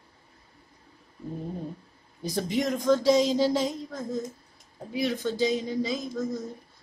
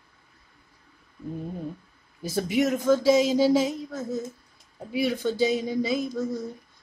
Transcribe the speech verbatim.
Mm-hmm. It's a beautiful day in the neighborhood. A beautiful day in the neighborhood.